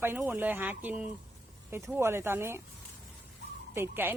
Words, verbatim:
ไปนู่นเลยหากินไปทั่วเลยตอนนี้ติดแกะ